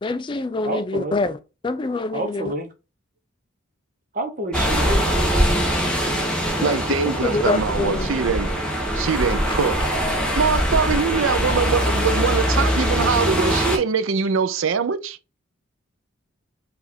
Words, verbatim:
Some things don't need to be bad. Some people don't need to be Hopefully. Like dangerous that my boy, she didn't, she didn't cook. Motherfucker, you know one of the top people in Hollywood. She ain't making you no sandwich.